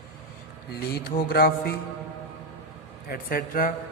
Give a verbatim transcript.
lithography, et cetera.